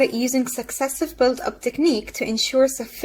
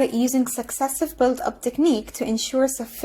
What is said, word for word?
using successive build-up technique to ensure sufficient